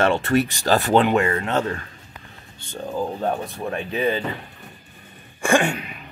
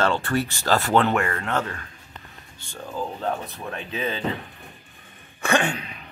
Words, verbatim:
that'll tweak stuff one way or another. So that was what I did.